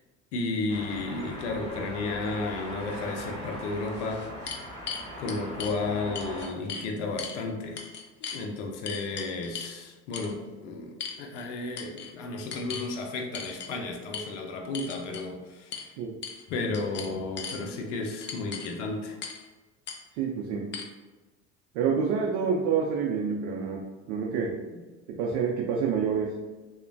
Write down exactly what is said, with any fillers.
Y, y claro, Ucrania no deja de ser parte de Europa, con lo cual inquieta bastante. Entonces, bueno, eh, a nosotros no nos afecta en España, estamos en la otra punta, pero, pero, pero sí que es muy inquietante. Sí, pues sí. Pero pues ah, todo, todo va a salir bien, yo creo, no, no creo que, que pase, que pase mayores.